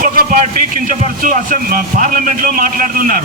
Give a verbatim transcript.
ఒక party కించపరచు assembly parliament లో మాట్లాడుతున్నారు.